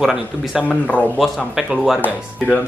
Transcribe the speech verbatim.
ukuran itu bisa menerobos sampai keluar guys. Di dalam